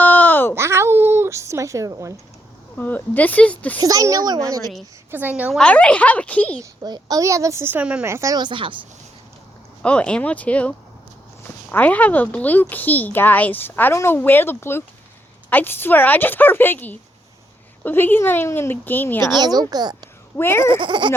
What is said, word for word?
Oh, the house is my favorite one. Uh, this is the because I know where one of the because I know where I already have a key. Wait, oh yeah, that's the store memory. I thought it was the house. Oh, ammo too. I have a blue key, guys. I don't know where the blue. I swear, I just heard Piggy. But Piggy's not even in the game yet. Piggy has woke up. Where? No.